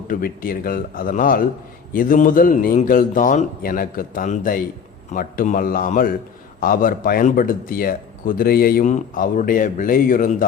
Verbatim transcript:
விட்டீர்கள். அதனால் இது முதல் நீங்கள்தான் எனக்கு தந்தை. மட்டுமல்லாமல் அவர் பயன்படுத்திய குதிரையையும் அவருடைய விலையுறந்த